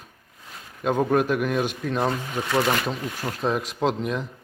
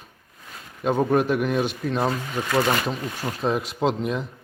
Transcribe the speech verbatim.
Ja w ogóle tego nie rozpinam, zakładam tą uprząż tak jak spodnie.